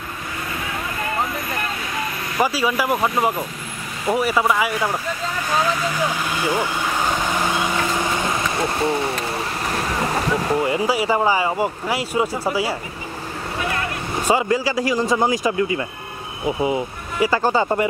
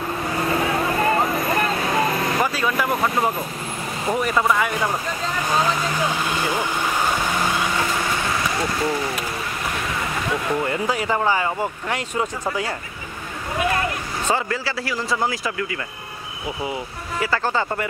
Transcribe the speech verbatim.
कति घण्टामा खट्नु भएको? ओहो यताबाट आयो यताबाट के हो? ओहो ओहो हेर्नु त यताबाट आयो। अब कहीँ सुरक्षित छ त यहाँ? सर बेलुकादेखि हुनुहुन्छ नन स्टप ड्युटीमा? ओहो यता कता तपाईहरु